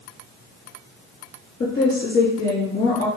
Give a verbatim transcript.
But this is a thing more